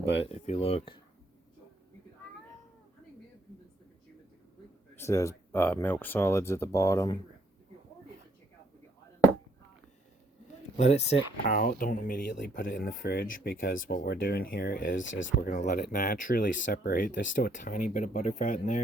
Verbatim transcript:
But if you look, it says uh, milk solids at the bottom. Let it sit out. Don't immediately put it in the fridge, because what we're doing here is, is we're going to let it naturally separate. There's still a tiny bit of butter fat in there.